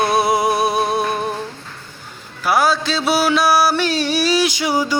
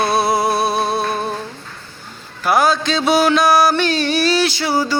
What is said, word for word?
থাকবো না আমি শুধু